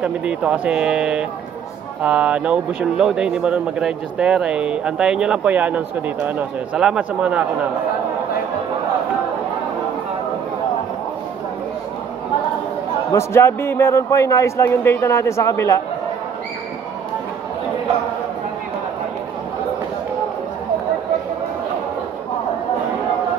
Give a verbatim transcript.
Kami dito kasi uh, naubos yung load ay hindi mo rin mag-register ay antayin nyo lang po i-announce ko dito ano. So, salamat sa mga nakakunama. Boss Javi, meron po inayos lang yung data natin sa kabila.